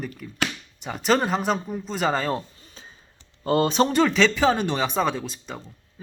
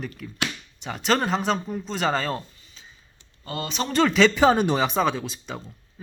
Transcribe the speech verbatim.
느낌. 자, 저는 항상 꿈꾸잖아요. 어, 성주를 대표하는 농약사가 되고 싶다고.